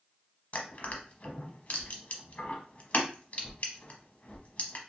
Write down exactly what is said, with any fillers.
(no speech)